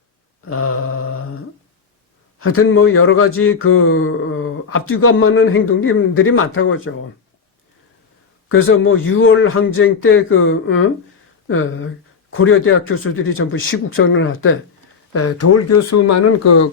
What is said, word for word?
아, 하여튼 뭐 여러 가지 그 앞뒤가 안 맞는 행동들이 많다고죠. 그래서 뭐 유월 항쟁 때 그 어? 어, 고려대학 교수들이 전부 시국선언을 할 때 도울 교수만은 그